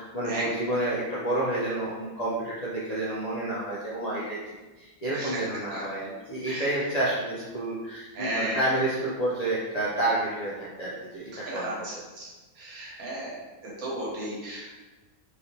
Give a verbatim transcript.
মানে এক জীবনে একটা বড় হয়ে যেন কম্পিউটারটা দেখলে যেন মনে না হয় যে, "ওমা এইটা কি?" এরকম যেন না হয় আরকি। এটাই হচ্ছে আসলে স্কুল মানে হ্যাঁ, প্রাইমারি স্কুল পর্যায়ে একটা টার্গেট হয়ে থাকে আরকি যে এটা করা হবে। আচ্ছা, আচ্ছা। হ্যাঁ, সে তো বটেই।